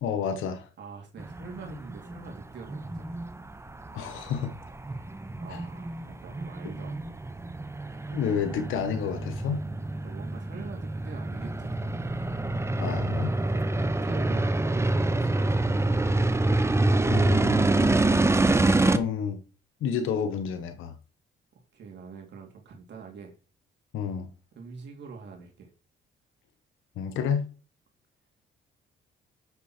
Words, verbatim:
어, 맞아. 아, 네, 설마 했는데 설마 늑대가 생각났잖아. 왜, 왜 늑대 아닌 것 같았어? 어, 뭔가 설마 늑대가 아니겠지? 아, 늑대가 아니겠지라고 생각했어. 그럼 이제 너가 문제 내봐. 오케이, 나는 그럼 좀 간단하게 응, 음식으로 하나 낼게. 응, 그래?